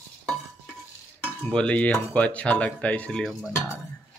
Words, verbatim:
बोले ये हमको अच्छा लगता है इसलिए हम बना रहे हैं।